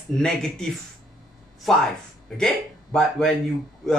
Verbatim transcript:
negative five. Okay, but when you uh,